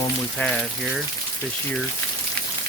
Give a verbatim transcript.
one we've had here this year.